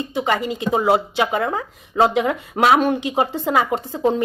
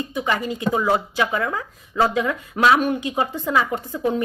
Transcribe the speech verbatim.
মৃত্যু কাহিনী কি তোর লজ্জা করে না? লজ্জা করে? মামুন কি করতেছে না করতেছে, কোন